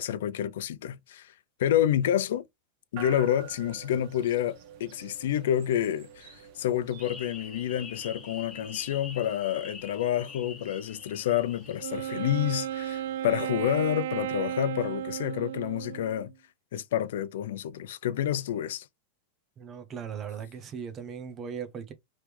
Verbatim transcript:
hacer cualquier cosita. Pero en mi caso, yo la verdad, sin música no podría existir. Creo que se ha vuelto parte de mi vida empezar con una canción para el trabajo, para desestresarme, para estar feliz, para jugar, para trabajar, para lo que sea. Creo que la música es parte de todos nosotros. ¿Qué opinas tú de esto? No, claro, la verdad que sí, yo también voy a cualquier